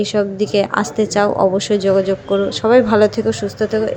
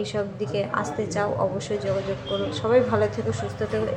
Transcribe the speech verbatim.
এইসব দিকে আসতে চাও অবশ্যই যোগাযোগ করো। সবাই ভালো থেকো, সুস্থ থেকো।